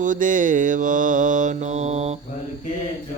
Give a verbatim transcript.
દેવનો